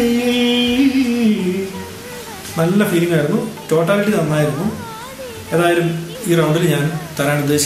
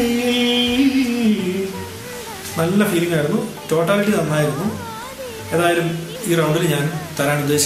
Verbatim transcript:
നല്ല ഫീലിംഗ് ആയിരുന്നു. ടോട്ടാലിറ്റി നന്നായിരുന്നു. ഏതായാലും ഈ റൗണ്ടിൽ ഞാൻ തരാൻ ഉദ്ദേശിക്കുന്നത്